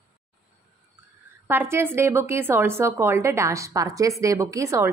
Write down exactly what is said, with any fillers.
Purchase day book is also called dash. Purchase day book is also